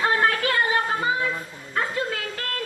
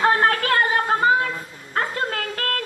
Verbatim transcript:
Almighty Allah commands us to maintain